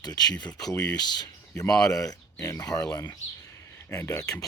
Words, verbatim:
the chief of police, Yamada, in Harlan, and uh, complained